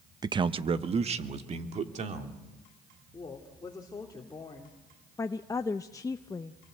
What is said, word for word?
The counter-revolution was being put down. Wolf was a soldier born. By the others chiefly.